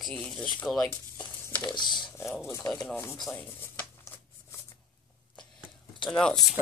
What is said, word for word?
Okay, you just go like this. It'll look like a normal plane. So now it's